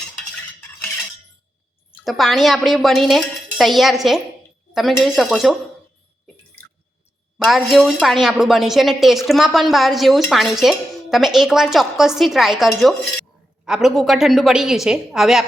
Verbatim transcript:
તો પાણી આપણી બનીને તૈયાર છે, તમે જોઈ શકો છો બહાર જેવું જ પાણી આપણું બન્યું છે અને ટેસ્ટમાં પણ બહાર જેવું જ પાણી છે. તમે એકવાર ચોક્કસથી ટ્રાય કરજો. આપણું કુકર ઠંડુ પડી ગયું છે. હવે